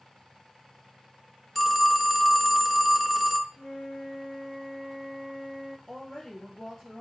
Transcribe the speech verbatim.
Already with Walter